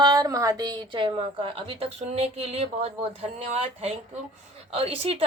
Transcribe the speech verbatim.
हर महादेव, जय माँ का। अभी तक सुनने के लिए बहुत बहुत धन्यवाद, थैंक यू। और इसी तरह